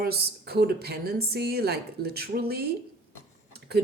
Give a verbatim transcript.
codependency, like literally,